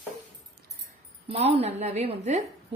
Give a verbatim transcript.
மாவு நல்லாவே வந்து